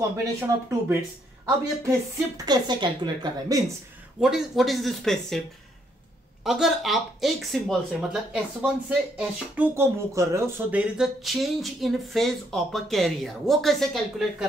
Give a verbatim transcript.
Combination of to bits. अब ये phase shift कैसे कैलकुलेट कर रहे हैं, means what is what is this phase shift. अगर आप एक सिंबल से मतलब एस वन से एस टू को मूव कर रहे हो, so there is a change in phase of a career. वो कैसे कैलकुलेट कर